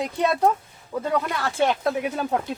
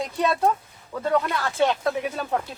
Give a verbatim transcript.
देखिए तो ওদের ওখানে আছে একটা দেখেছিলাম ফর্টি